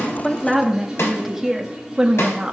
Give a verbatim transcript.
What loud enough for you to hear when we went off.